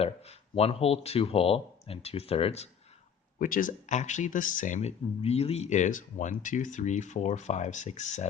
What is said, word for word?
There, one whole, two whole, and two thirds, which is actually the same. It really is one, two, three, four, five, six, seven.